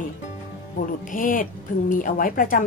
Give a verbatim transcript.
บุรุษเพศพึงมีเอาไว้ประจ